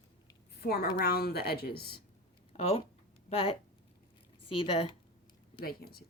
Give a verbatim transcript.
form around the edges. Oh, but see the... They can't see